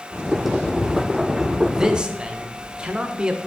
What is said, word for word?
This, then, cannot be a